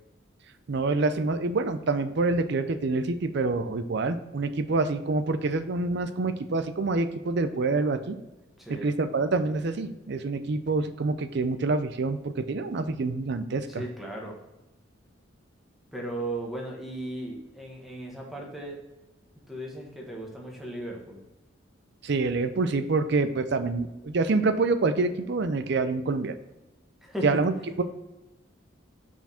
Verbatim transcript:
No es lástima, y bueno, también por el declive que tiene el City, pero igual, un equipo así como, porque ese es un- más como equipo, así como hay equipos del pueblo aquí, el Sí, Crystal Palace también es así, es un equipo así como que quiere mucho la afición, porque tiene una afición sí, gigantesca. claro. Pero bueno, y en, en esa parte tú dices que te gusta mucho el Liverpool. Sí, el Liverpool sí, porque pues también, yo siempre apoyo cualquier equipo en el que haya un colombiano. Si hablamos de equipo,